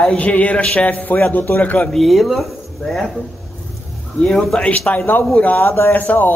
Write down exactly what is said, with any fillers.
A engenheira-chefe foi a doutora Camila, certo? E eu, está inaugurada essa obra.